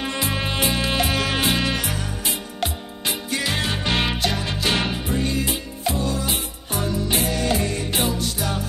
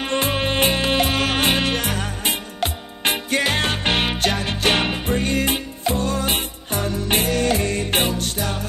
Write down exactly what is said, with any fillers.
(no speech)